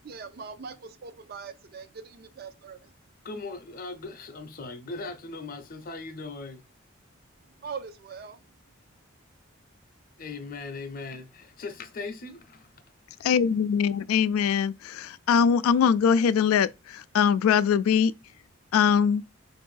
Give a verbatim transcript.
Yeah, my mic was open by accident. Good evening, Pastor Ernest. Good morning. Uh, good, I'm sorry. Good afternoon, my sis. How you doing? All is well. Amen. Amen. Sister Stacy? Amen. Amen. Um, I'm going to go ahead and let um, Brother B um,